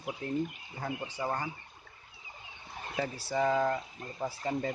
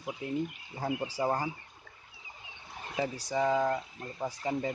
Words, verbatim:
Seperti ini lahan persawahan, kita bisa melepaskan bebek